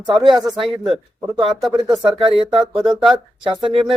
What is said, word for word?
चालू आहे असं सांगितलं, परंतु आतापर्यंत सरकार येतात, बदलतात, शासन निर्णय